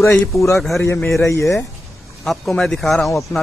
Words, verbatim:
पूरा ही पूरा घर ये मेरा ही है। आपको मैं दिखा रहा हूँ अपना